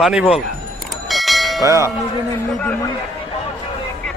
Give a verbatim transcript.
পানি বল ভাইয়া